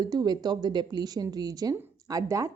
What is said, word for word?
to width of the depletion region. At that